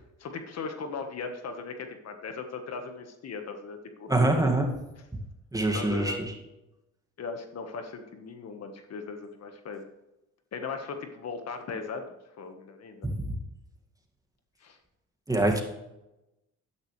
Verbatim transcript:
São tipo pessoas com nove anos, estás a ver? Que é tipo, mano, dez anos atrás eu não existia, estás a ver? Tipo, Aham, aham. Justo, mas, justo, justo. eu acho que não faz sentido nenhum, mano, escolher dez anos mais velho. Ainda mais se for tipo voltar dez anos, fogo, ainda ainda. Yeah.